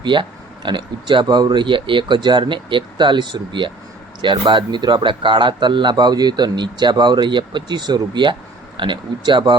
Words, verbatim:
રૂપિયા અને ઊંચા ભાવ રહ્યા એક હજાર ને એકતાલીસ રૂપિયા। ત્યારબાદ મિત્રો આપણે કાળા તલના ભાવ જોઈએ તો નીચા ભાવ રહ્યા પચીસો રૂપિયા અને ઊંચા ભાવ